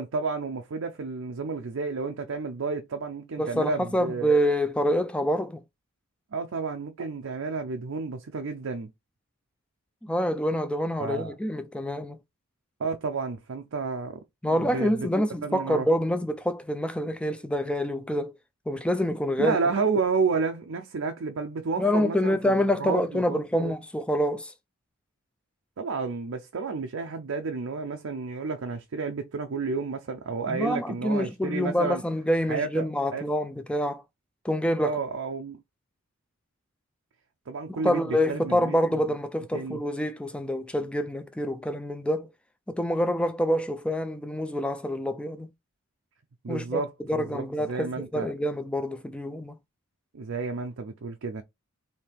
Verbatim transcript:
طبعا ومفيدة في النظام الغذائي. لو انت تعمل دايت طبعا ممكن بس على تعملها حسب ب... آه، طريقتها برضه. اه طبعا ممكن تعملها بدهون بسيطة جدا. اه دهونها دهونها قليلة ف... جامد كمان. اه طبعا فانت ما هو ب... الأكل هيلث ده الناس بتستفاد بتفكر منه. برضه، الناس بتحط في دماغها إن الأكل هيلث ده غالي وكده، ومش لازم يكون لا لا، غالي. هو هو نفس الأكل، بل يعني بتوفر مثلا ممكن في تعمل لك طبق البهارات تونة بتوفر. بالحمص وخلاص. طبعا بس طبعا مش اي حد قادر ان هو مثلا يقول لك انا هشتري علبه تونه كل يوم مثلا، او قايل لك لا ان أكيد هو مش كل هيشتري يوم بقى، مثلا مثلا جاي من هياكل الجيم هياكل- عطلان بتاع تقوم جايب لك اه او طبعا كل بيت فطار. بيختلف من فطار برضه بيت بدل ما تفطر فول للتاني. وزيت وسندوتشات جبنة كتير والكلام من ده، هتقوم مجرب لك طبق شوفان بالموز والعسل الأبيض وشوية بالظبط خضار بالظبط، جنبها، زي تحس ما بفرق انت جامد برضه في اليوم. زي ما انت بتقول كده.